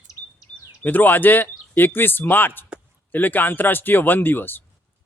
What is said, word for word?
મિત્રો આજે એકવીસ માર્ચ એટલે કે આંતરરાષ્ટ્રીય વન દિવસ.